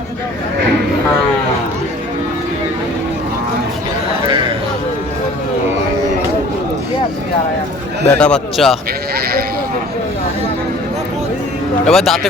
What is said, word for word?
বেটা বাচ্চা এবার দাঁতে